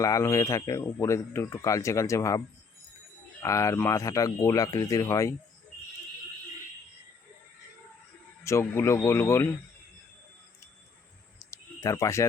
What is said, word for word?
লাল হয়ে থাকে, উপরে একটু একটু কালচে কালচে ভাব, আর মাথাটা গোল আকৃতির হয়, চোখগুলো গোল গোল। তার পাশে